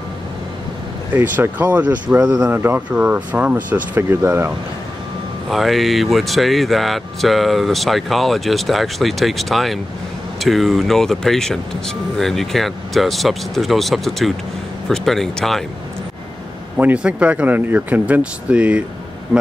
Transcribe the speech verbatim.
A psychologist rather than a doctor or a pharmacist figured that out? I would say that uh, the psychologist actually takes time to know the patient, and you can't uh, substitute, there's no substitute for spending time. When you think back on it, you're convinced the